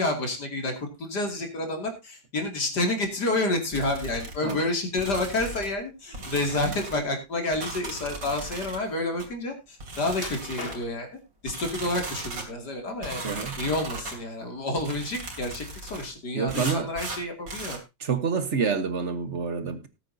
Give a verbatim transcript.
ya başına giden kurtulacağız diyecekler adamlar. Yine dişlerini getiriyor o yönetiyor abi yani. Böyle, böyle şeylere de bakarsan yani rezalet bak aklıma geldiyse daha sayarım abi böyle bakınca daha da kötüye gidiyor yani. Distopik olarak düşündüm biraz evet ama yani evet. Niye olmasın yani olabilecek gerçeklik sonuçta. Dünya insanlar her şeyi yapabiliyor. Çok olası geldi bana bu bu arada.